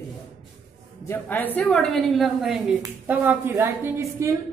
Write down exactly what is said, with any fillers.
जब ऐसे word meaning learn रहेंगे तब आपकी राइटिंग स्किल